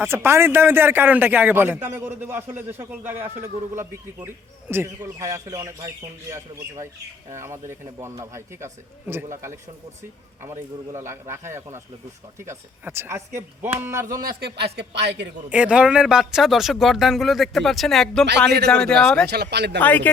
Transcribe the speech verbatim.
আচ্ছা, পানির দামে দেওয়ার কারণটা কি আগে বলেন? দামে গরু দেবো আসলে যে সকল জায়গায় আসলে গরুগুলা বিক্রি করি, যে সকল ভাই আসলে অনেক ভাই ফোন দিয়ে আসলে বলছে ভাই আমাদের এখানে বন্যা ভাই, ঠিক আছে, গরুগুলা কালেকশন করছি, আমার এই গরুগুলা রাখাই এখন আসলে দুষ্কর, ঠিক আছে। আচ্ছা, আজকে বন্যার জন্য আজকে আজকে পাইকারি গরু এই ধরনের বাচ্চা দর্শক গরদানগুলো দেখতে পাচ্ছেন একদম পানির দামে দেওয়া হবে, পাইকারি